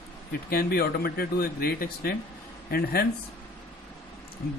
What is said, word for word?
It can be automated to a great extent, and hence